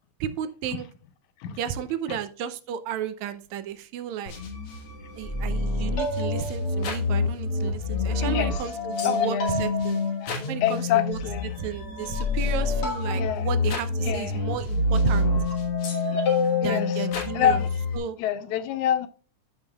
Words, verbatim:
People think there are some people that are just so arrogant that they feel like I, I you need to listen to me, but I don't need to listen to. Especially when it Yes. comes to the Oh, work setting. yes. When it comes to the work Exactly. setting, the superiors feel like Yeah. what they have to say is Yeah. more important than their Yes. And um, juniors. So yes, the junior.